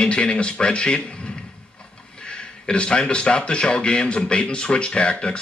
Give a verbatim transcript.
maintaining a spreadsheet. It is time to stop the shell games and bait and switch tactics